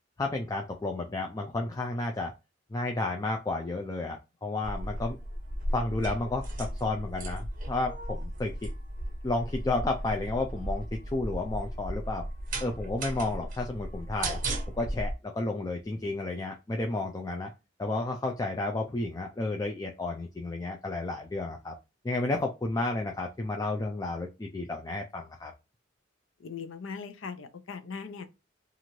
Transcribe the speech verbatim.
ถ้าเป็นการตกลงแบบเนี้ยมันค่อนข้างน่าจะง่ายดายมากกว่าเยอะเลยอะเพราะว่ามันก็ฟังดูแล้วมันก็ซับซ้อนเหมือนกันนะถ้าผมเคยคิดลองคิดย้อนกลับไปเลยนะว่าผมมองทิชชู่หรือว่ามองช้อนหรือเปล่าเออผมก็ไม่มองหรอกถ้าสมมติผมถ่ายอะผมก็แชะแล้วก็ลงเลยจริงๆอะไรเงี้ยไม่ได้มองตรงนั้นนะแต่ว่าก็เข้าใจได้ว่าผู้หญิงอะเออละเอียดอ่อนจริงๆอะไรเงี้ยกับหลายๆเรื่องอะครับยังไงวันนี้ขอบคุณมากเลยนะครับที่มาเล่าเรื่องราวดีๆเหล่านี้ให้ฟังนะครับยินดีมากๆเลยค่ะเดี๋ยวโอกาสหน้าเนี่ย